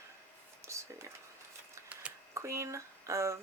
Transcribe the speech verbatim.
So yeah, Queen of